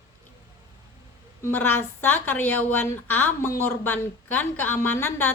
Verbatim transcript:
merasa karyawan A mengorbankan keamanan data